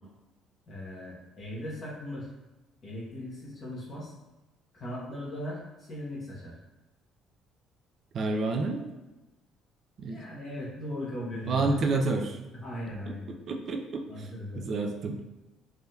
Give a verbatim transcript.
Ee, evde saklanır. Elektriksiz çalışmaz. Kanatları döner. Serinlik saçar. Pervane. Yani evet, doğru kabul ediyorum. Vantilatör. Aynen abi. Vantilatör. Güzel tuttum.